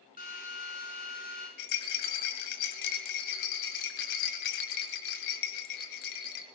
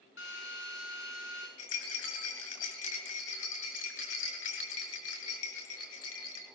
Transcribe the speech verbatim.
(no speech)